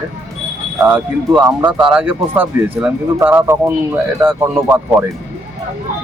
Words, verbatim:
কিন্তু আমরা তার আগে প্রস্তাব দিয়েছিলাম, কিন্তু তারা তখন এটা কর্ণপাত করেনি।